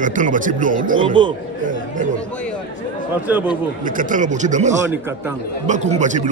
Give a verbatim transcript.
Katanga bati blo. Bobo. Bobo. Bobo. Le Katanga boti dama. Oh ni Katanga. Ba Kongo bati blo.